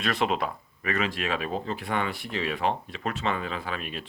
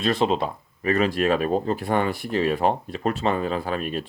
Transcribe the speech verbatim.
질서도다. 왜 그런지 이해가 되고 이 계산하는 식에 의해서 이제 볼트만이라는 사람이 얘기했죠.